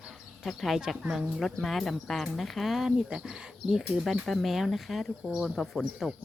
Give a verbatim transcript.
ทักทายจากเมืองรถม้าลำปางนะคะนี่แต่นี่คือบ้านป้าแมวนะคะทุกคนพอฝนตก